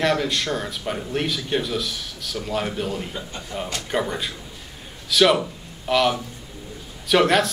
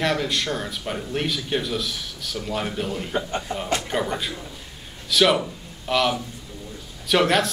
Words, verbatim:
have insurance, but at least it gives us some liability uh, coverage. So, um, so that's